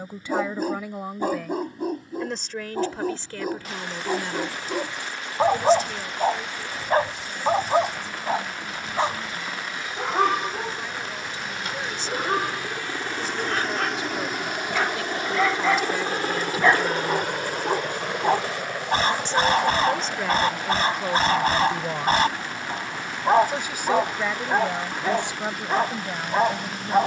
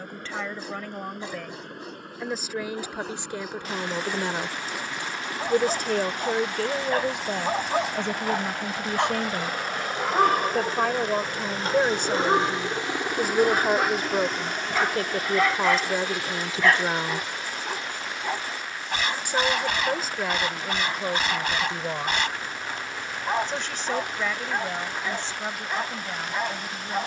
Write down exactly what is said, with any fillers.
grew tired of running along the bank, and the strange puppy scampered home over the meadow, with his tail carried gaily over his back as if he had nothing to be ashamed of. But Fido walked home very sorry indeed. His little heart was broken to think that he had caused Raggedy Ann to be drowned. So he placed Raggedy in the clothes hamper to be washed. So she soaped Raggedy well and scrubbed her up and down over the